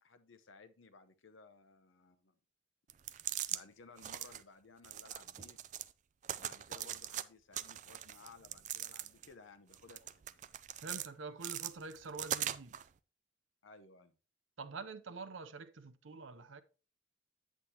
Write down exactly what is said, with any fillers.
حد يساعدني بعد كده بعد كده المرة اللي بعديها أنا اللي ألعب بيه، بعد كده برضه حد يساعدني في وزن أعلى بعد كده ألعب بيه كده يعني باخدها. فهمتك، اه كل فترة يكسر وزن جديد. أيوه أيوه. طب هل أنت مرة شاركت في بطولة ولا حاجة؟